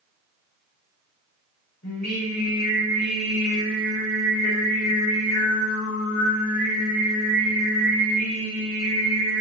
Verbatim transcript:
(no speech)